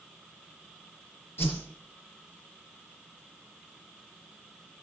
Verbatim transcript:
(no speech)